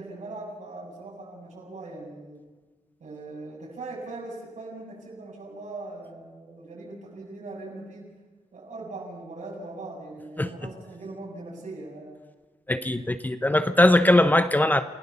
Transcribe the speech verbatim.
في الملعب. بصراحه ما شاء الله يعني ده كفايه كفايه بس كفايه ان احنا كسبنا ما شاء الله الغريب التقليدي لنا ريال مدريد اربع مباريات ورا بعض، يعني خلاص سجلوا مده نفسيه. اكيد اكيد انا كنت عايز اتكلم معاك كمان عن